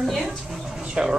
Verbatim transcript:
Yeah. Sure.